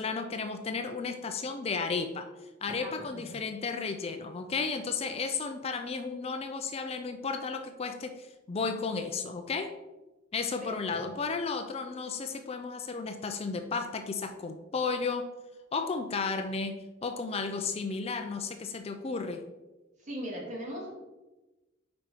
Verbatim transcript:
queremos tener una estación de arepa, arepa con diferentes rellenos, ¿ok? Entonces eso para mí es un no negociable, no importa lo que cueste, voy con eso, ¿ok? Eso por un lado. Por el otro, no sé si podemos hacer una estación de pasta, quizás con pollo o con carne o con algo similar, no sé qué se te ocurre. Sí, mira, tenemos